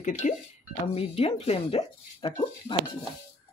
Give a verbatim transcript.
ଟିକେ ମିଡ଼ିୟମ୍ ଫ୍ଲେମ୍ରେ ତାକୁ ଭାଜିବା।